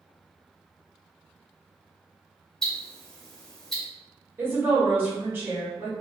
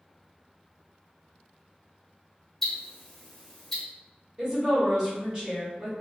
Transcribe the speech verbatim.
Isabel rose from her chair, like